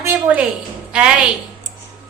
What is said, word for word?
দিয়ে বলে, এই